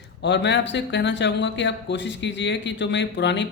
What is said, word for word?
और मैं आपसे कहना चाहूँगा कि आप कोशिश कीजिए कि जो मेरी पुरानी